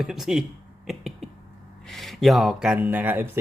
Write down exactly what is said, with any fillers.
เอฟ ซี หยอกกันนะครับ เอฟ ซี